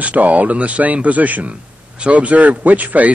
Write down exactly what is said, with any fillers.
installed in the same position. So observe which face